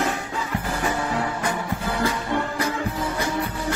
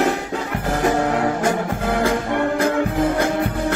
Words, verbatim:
(no speech)